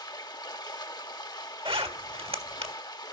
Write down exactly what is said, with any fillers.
(no speech)